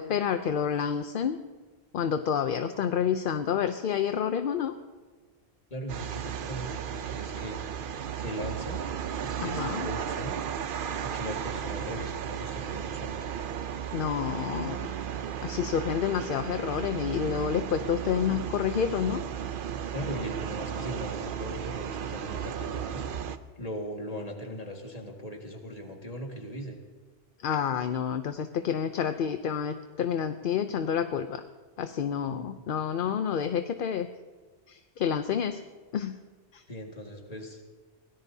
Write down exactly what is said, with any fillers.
esperar que lo lancen cuando todavía lo están revisando a ver si hay errores o no. Claro, es que se lanza. No, así surgen demasiados errores y luego les cuesta a ustedes más corregirlos, ¿no? Lo, lo van a terminar asociando por X o por Y motivo a lo que yo hice. Ay, no, entonces te quieren echar a ti, te van a terminar a ti echando la culpa. Así no, no, no, no dejes que te, que lancen eso. Y entonces pues